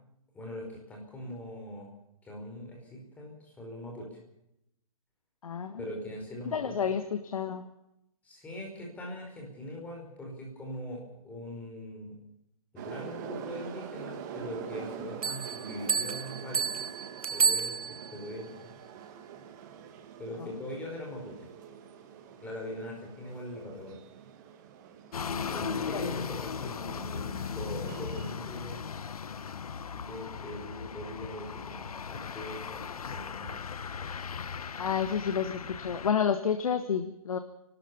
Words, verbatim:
Bueno, los que están como que aún existen son los mapuches, Ah, pero que en sí los nunca los había mapuches, escuchado. sí es que están en Argentina igual, porque es como un gran grupo de indígenas, pero que forman subdivididos en países, Tehuelche, Tehuelche, pero que todos ellos eran mapuches. Claro, vienen en Argentina igual en la Patagonia. Pero sí, pues Órale. eso pasa. Lo, lo otro que, que, que el rodillo arquero, eh, Ah, esos sí los he escuchado. Bueno, los quechua sí, los